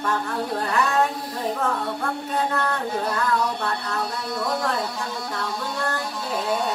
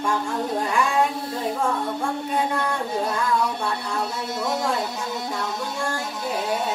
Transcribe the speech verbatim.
bạc ao vừa hang thời bỏ phong cái na vừa ao bạc ao đánh ngố rồi chẳng chào với ai